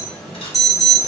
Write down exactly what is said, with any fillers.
(no speech)